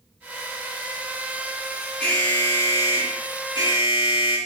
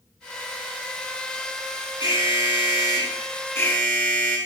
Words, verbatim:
(no speech)